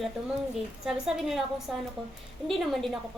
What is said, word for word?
na tumanggi. Sabi-sabi nila ako sa ano ko, hindi naman din ako